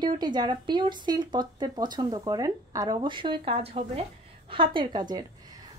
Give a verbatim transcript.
ভিডিওটি যারা pure silk পরতে পছন্দ করেন আর অবশ্যই কাজ হবে হাতের কাজের,